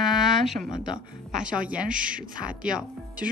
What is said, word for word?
啊什么的，把小眼屎擦掉。其实